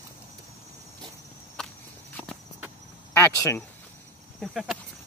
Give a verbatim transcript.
Action.